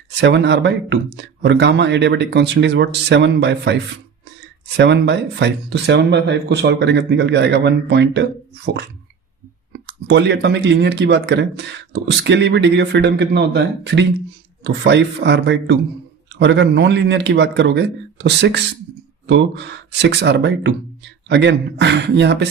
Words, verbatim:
seven r by two, और gamma adiabatic constant is what seven by five, seven by five, तो seven by five को solve करेंगे तो निकल के आएगा one point four। Poly atomic linear की बात करें तो उसके लिए भी डिग्री ऑफ फ्रीडम कितना होता है थ्री, तो five r by two, और अगर नॉन लीनियर की बात करोगे तो six, तो six r by two। Again यहाँ पे